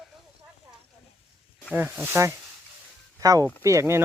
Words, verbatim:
เออเอาใส่ข้าวเปียกเนี่ย